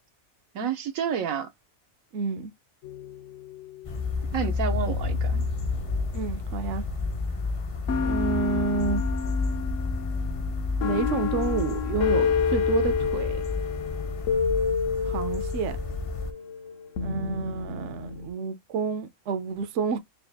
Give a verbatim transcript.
原来是这样。嗯。那你再问我一个。嗯，好呀。嗯，哪种动物拥有最多的腿？螃蟹。嗯，蜈蚣，哦，蜈蚣。